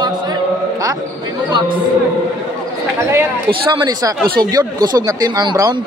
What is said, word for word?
Ha? Usa man isa kusog yun, kusog nga team ang Brown.